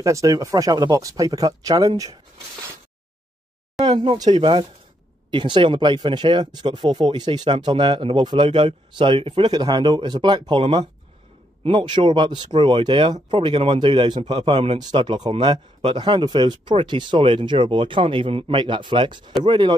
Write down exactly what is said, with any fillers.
Let's do a fresh out of the box paper cut challenge. And not too bad. You can see on the blade finish here, it's got the four forty C stamped on there and the Wolfer logo. So if we look at the handle, it's a black polymer. Not sure about the screw idea. Probably going to undo those and put a permanent stud lock on there. But the handle feels pretty solid and durable. I can't even make that flex. I really like